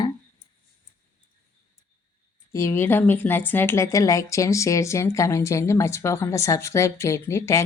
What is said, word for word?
ఈ వీడియో మీకు నచ్చినట్లయితే లైక్ చేయండి, షేర్ చేయండి, కామెంట్ చేయండి. మర్చిపోకుండా సబ్స్క్రైబ్ చేయండి. థ్యాంక్